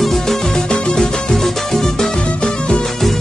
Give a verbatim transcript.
(no speech)